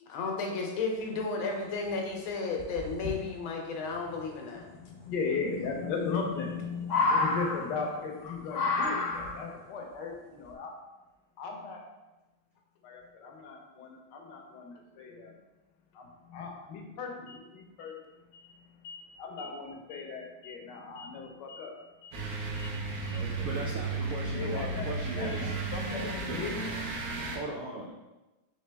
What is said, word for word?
I don't think it's if you're doing everything that he said, then maybe you might get it. I don't believe in that. Yeah, yeah, that, that's what I'm saying. It's just about if you're going to do it. That's the point. You know, I, I'm not, like I said, I'm not one, I'm not one to say that, I'm, I, me personally, me personally, I'm not one to say that, yeah, nah, I'll never fuck up. But that's not the question. The question is, hold on, hold on.